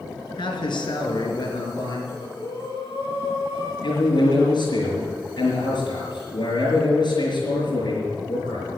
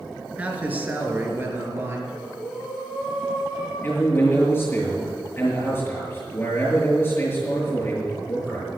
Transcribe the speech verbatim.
Half his salary went on buying. Every window was filled, and the housetops, wherever there was space for a footing, were cracked.